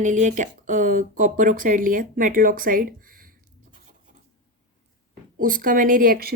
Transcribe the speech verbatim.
मैंने लिया copper oxide लिया, मेटल ऑक्साइड, उसका मैंने रिएक्शन